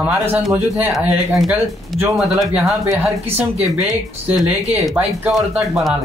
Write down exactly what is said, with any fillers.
हमारे साथ मौजूद है एक अंकल जो मतलब यहाँ पे हर किस्म के बैग से लेके बाइक कवर तक बना